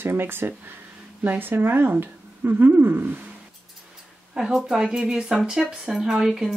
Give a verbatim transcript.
So it makes it nice and round. Mm-hmm. I hope I gave you some tips on how you can